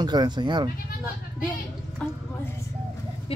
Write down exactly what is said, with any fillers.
Nunca le enseñaron. No, bien. Ay,